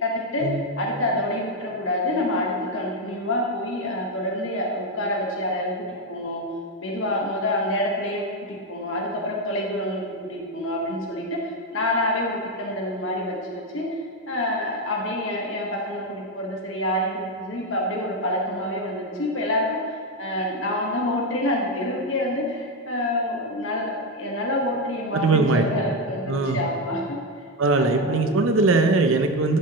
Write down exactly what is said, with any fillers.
கத்துக்கிட்டு அடுத்து அதோடய விட்டுறக்கூடாது. நம்ம அடுத்து கண்டினியூவா போய் அ தொடர்ந்து ய உட்கார வச்சு யாரையாவது கூட்டிட்டு போணும். மெதுவா மொத அந்த இடத்துலயே கூட்டிட்டு போணும். அதுக்கப்புறம் தொலைதூரங்களுக்கு கூட்டிட்டு போணும் அப்படின்னு சொல்லிட்டு, நானாவே ஒரு திட்டமிடல் மாரி வச்சு வச்சு அ அப்படியே என் என் பசங்கள கூட்டிட்டு போறது சரி, யாரையும் கூட்டிட்டு போறது இப்ப அப்படியே ஒரு பழக்கமாவே வந்துருச்சு. இப்ப எல்லாருக்கும் அ நான் வந்து ஓட்டுறேன்னு அந்த தெருவுக்கே வந்து அ நல் நல்லா ஓட்டுறியேம்மா அப்படின்னு அறிமுகமாயிடுச்சு. சொல்லிட்டு ம். வந்துருச்சு. ஆமா. பரவால்ல. இப்ப நீங்க சொன்னதுல எனக்கு வந்து